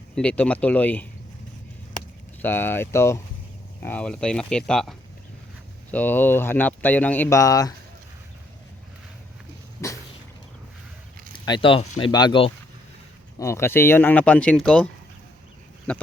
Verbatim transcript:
hindi ito matuloy. Sa ito uh, wala tayong nakita. So hanap tayo ng iba. Ah, ito may bago. Oh, kasi yon ang napansin ko.